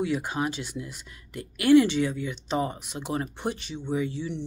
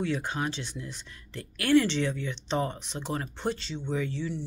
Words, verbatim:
your consciousness, the energy of your thoughts are going to put you where you